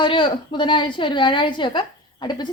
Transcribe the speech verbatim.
ഒരു ബുധനാഴ്ച ഒരു വ്യാഴാഴ്ചയൊക്കെ അടുപ്പിച്ച്